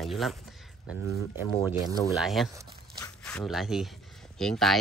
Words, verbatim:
dữ lắm nên em mua về em nuôi lại ha. Nuôi lại thì hiện tại